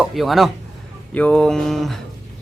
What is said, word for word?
yung ano, yung